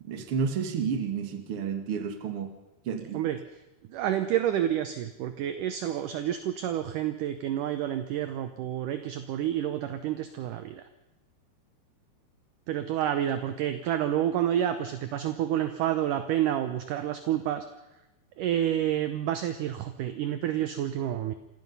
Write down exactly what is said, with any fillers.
Es que no sé si ir ni siquiera al entierro, es como... Ya... Hombre, al entierro deberías ir, porque es algo... O sea, yo he escuchado gente que no ha ido al entierro por X o por Y y luego te arrepientes toda la vida. Pero toda la vida, porque claro, luego cuando ya pues se te pasa un poco el enfado, la pena o buscar las culpas, eh, vas a decir, jope, y me he perdido su último momento.